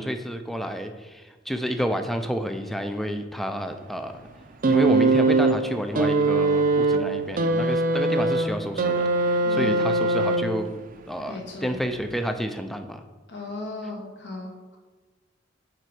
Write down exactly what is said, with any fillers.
这次过来就是一个晚上凑合一下，因为他呃，因为我明天会带他去我另外一个屋子那一边，那个那个地方是需要收拾的，所以他收拾好就呃电费水费他自己承担吧。